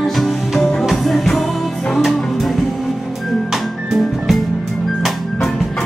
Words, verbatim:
(no speech)